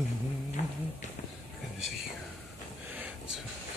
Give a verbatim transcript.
Kann ich